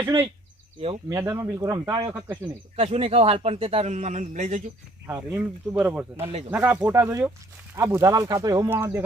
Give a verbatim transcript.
કશું નહીં એવું મેદાનમાં બિલકુલ રમતા આ વખત કશું નહીં કશું નહીં ખાવ હાલ પણ તે તાર મને લઈ જજો હા એમ તું બરોબર છે મને લઈ જાઓ ના ફોટા જોજો આ બુધાલાલ ખાતો એવો માણસ દેખાય